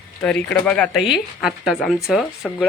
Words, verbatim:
तर इकडं बघा आता ही आत्ताच आमचं सगळं